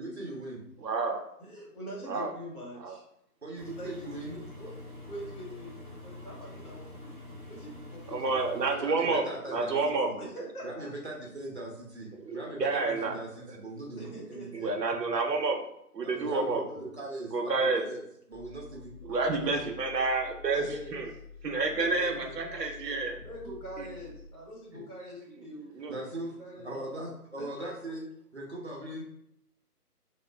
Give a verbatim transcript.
You say you win. Wow. When I say wow. you win match, but you say you win. Wait, wait, wait. Come on, not to warm up. Not to warm up. You have a better defense than City. You have a better yeah, defense than City, but we don't do it. Well, not to warm up. We do warm up. Go carry it. But we not still. We are the best defender. Best. I can't. Matraka is here. Go carry it. I don't see go carry it with you. No. That's so. Our guy, our guy say, "We come and bring